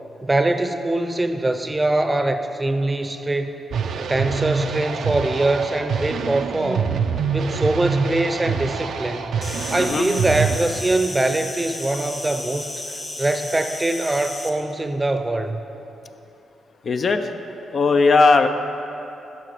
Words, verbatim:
Ballet schools in Russia are extremely strict. Dancers train for years and they perform with so much grace and discipline. I feel that Russian ballet is one of the most respected art forms in the world. Is it? Oh, yeah.